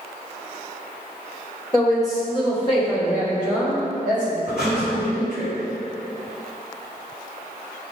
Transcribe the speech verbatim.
Though it's a little fake on the having drum, that's a decent trigger.